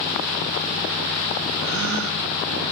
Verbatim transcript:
(no speech)